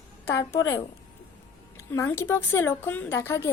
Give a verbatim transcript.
তারপরেও মাঙ্কি পক্সের লক্ষণ দেখা গেলে